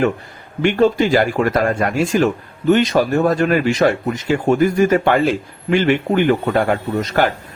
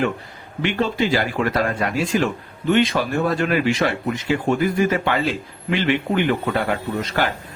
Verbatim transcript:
বিজ্ঞপ্তি জারি করে তারা জানিয়েছিল, দুই সন্দেহভাজনের বিষয়ে পুলিশকে হদিশ দিতে পারলে মিলবে কুড়ি লক্ষ টাকার পুরস্কার।